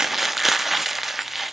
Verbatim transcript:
(no speech)